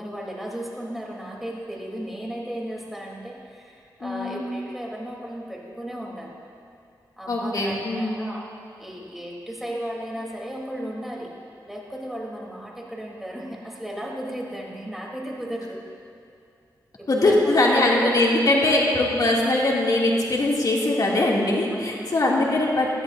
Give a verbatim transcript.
మరి వాళ్ళు ఎలా చూసుకుంటున్నారో నాకైతే తెలియదు. నేనైతే ఏం చేస్తానంటే ఇప్పుడు ఇంట్లో ఎవరినో ఒకరిని పెట్టుకునే ఉంటాను. అమ్మ ఎటు సైడ్ వాళ్ళైనా సరే ఒకళ్ళు ఉండాలి, లేకపోతే వాళ్ళు మన మాట ఎక్కడ ఉంటారు? అసలు ఎలా కుదిరిద్దండి? నాకైతే కుదరదు. కుదురుతుందని అనుకున్నాను. ఎందుకంటే ఇప్పుడు పర్సనల్‌గా నేను ఎక్స్‌పీరియన్స్ చేసేది అదే అండి. సో, అందుకని బట్